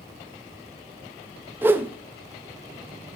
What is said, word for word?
(no speech)